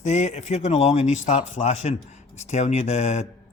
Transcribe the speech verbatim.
they, if you're going along and they start flashing, it's telling you the